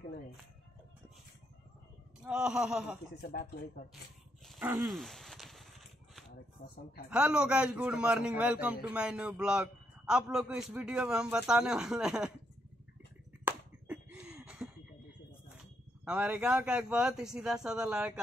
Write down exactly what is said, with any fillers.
नहीं किसी से बात नहीं करते। Hello guys, good morning, welcome to my new blog. आप लोग को इस वीडियो में हम बताने वाले हैं हमारे गांव का एक बहुत ही सीधा साधा लड़का